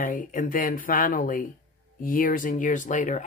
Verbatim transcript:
And then finally, years and years later,